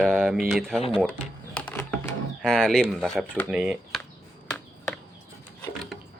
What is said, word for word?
จะมีทั้งหมดห้าเล่มนะครับชุดนี้